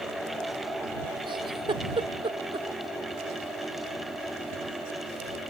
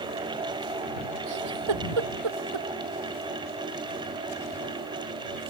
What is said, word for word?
(no speech)